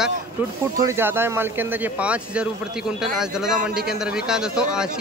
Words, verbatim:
टूट फूट थोड़ी ज़्यादा है माल के अंदर। ये पाँच हज़ार रुपये प्रति कुंटल आज दलौदा मंडी के अंदर बिका है दोस्तों। आज